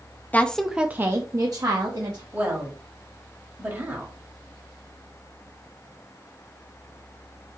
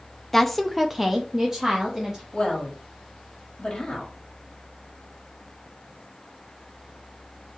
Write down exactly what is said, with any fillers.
That's in croquet, no child in a... Well, but how?